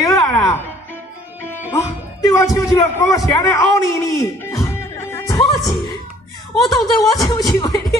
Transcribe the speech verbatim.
儿啦！啊，对我唱唱，讲我是安尼忤逆你。错钱，我当作我唱唱的。